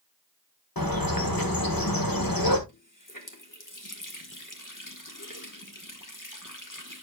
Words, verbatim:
(no speech)